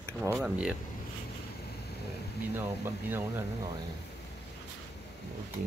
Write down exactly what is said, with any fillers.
Cái mẫu làm việc Pino, băm Pino lên nó ngồi